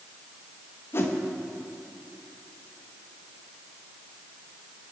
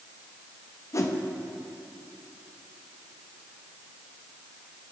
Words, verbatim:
(no speech)